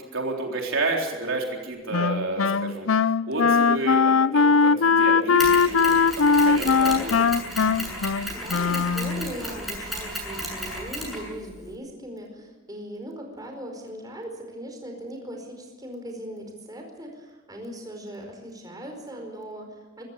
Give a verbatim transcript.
кого-то угощаешь, собираешь какие-то, скажем, отзывы от от от людей, от близких, и поехала опять. Безусловно, вот так и ценю, делюсь с близкими. И, ну, как правило, всем нравится. Конечно, это не классические магазинные рецепты, они все же отличаются, но